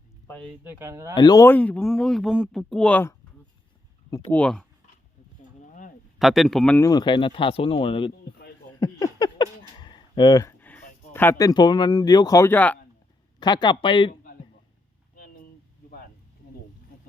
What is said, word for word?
ไปด้วยกันก็ได้ไอ้โอ้ยผมผมผมกลัวผมกลัวถ้าเต้นผมมันไม่เหมือนใครนะท่าโซโน่เลยเออถ้าเต้นผมมันเดี๋ยวเขาจะขากลับไป